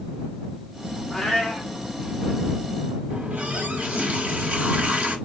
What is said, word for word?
(no speech)